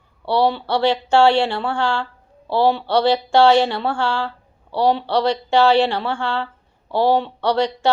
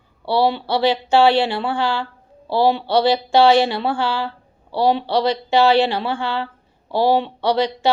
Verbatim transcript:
ओम अव्यक्ताय नमः। ओम अव्यक्ताय नमः। ओम अव्यक्ताय नमः। ओम अव्यक्ता